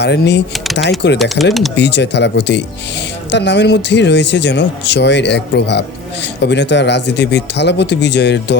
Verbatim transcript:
পারেননি, তাই করে দেখালেন বিজয় থালাপতি। তার নামের মধ্যেই রয়েছে যেন জয়ের এক প্রভাব। অভিনেতা রাজনীতিবিদ থালাপতি বিজয়ের